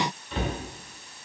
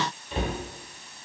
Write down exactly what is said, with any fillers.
(no speech)